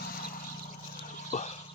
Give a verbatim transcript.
(no speech)